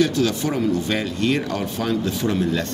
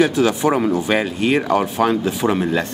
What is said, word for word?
To the foramen ovale here, I will find the foramen less.